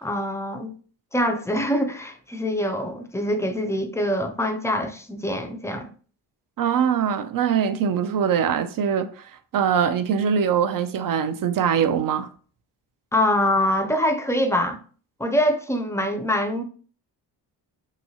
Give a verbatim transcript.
呃，这样子就是有就是给自己一个放假的时间，这样。啊，那也挺不错的呀。就呃，你平时旅游很喜欢自驾游吗？啊、都还可以吧，我觉得挺蛮蛮